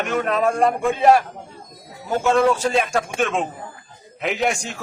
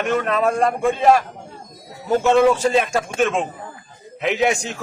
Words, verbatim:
আমি নাম আল্লাহ করিয়া মুখ লোক ছেলে একটা পুতের বউ হয়ে যায়